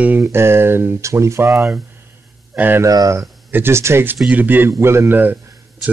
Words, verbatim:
and twenty-five, and uh, it just takes for you to be willing to